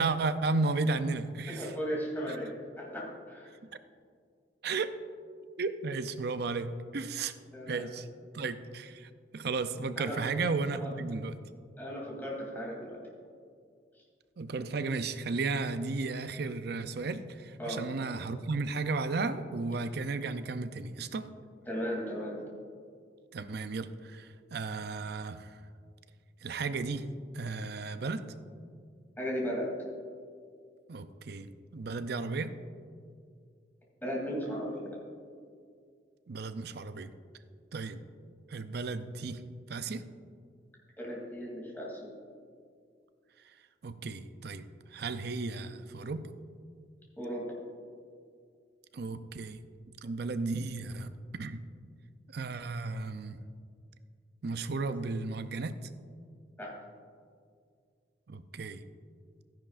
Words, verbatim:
Ah, amma vedanını. ماشي، برافو عليك. ماشي. طيب، خلاص فكر في حاجة وأنا هسألك دلوقتي. فكرت في حاجة. ماشي، خليها دي آخر سؤال عشان اه. أنا هروح أعمل حاجة بعدها وبعد كده نرجع نكمل تاني. قشطة؟ تمام تمام. تمام، يلا. آه الحاجة دي آه بلد؟ حاجة دي بلد. أوكي، البلد دي عربية؟ بلد دي مش عربية، لا. بلد مش عربية. طيب، البلد دي في آسيا؟ بلد دي مش في آسيا. أوكي، طيب هل هي في أوروبا؟ أوروبا. أوكي، البلد دي آه آه مشهورة بالمعجنات؟ لا. أوكي.